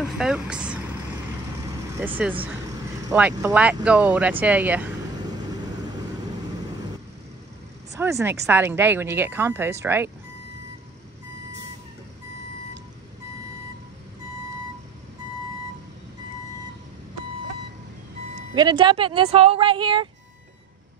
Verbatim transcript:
Folks, this is like black gold, I tell you. It's always an exciting day when you get compost, right? We're gonna dump it in this hole right here.